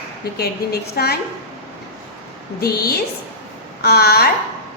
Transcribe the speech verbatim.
Look at the next line. These are